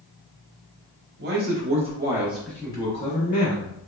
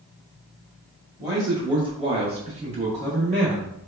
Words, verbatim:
why is it worth while speaking to a clever man?